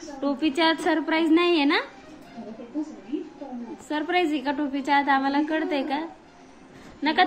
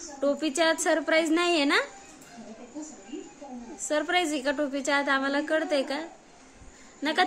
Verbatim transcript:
टोपीच्या आत सरप्राईज नाहीये ना? सरप्राईज आहे का टोपीच्या आत? आम्हाला कळतंय का? नका